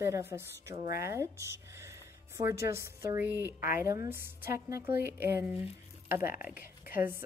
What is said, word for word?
bit of a stretch for just three items technically in a bag, because